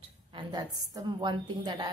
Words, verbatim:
And that's the one thing that I